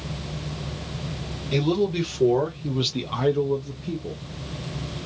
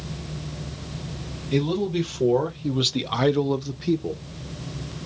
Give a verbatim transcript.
A little before, he was the idol of the people.